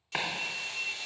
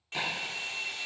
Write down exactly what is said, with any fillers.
(no speech)